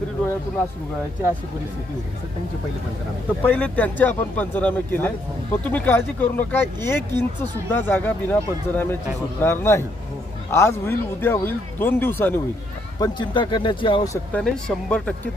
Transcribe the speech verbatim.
तरी डोळ्यातून अश्रू गळायची अशी परिस्थिती होती. सर त्यांचे पहिले पंचनामे तर पहिले त्यांचे आपण पंचनामे केले. पण तुम्ही काळजी करू नका, एक इंच सुद्धा जागा बिना पंचनाम्याची सुटणार नाही. आज होईल, उद्या होईल, दोन दिवसांनी होईल, पण चिंता करण्याची आवश्यकता नाही. शंभर टक्के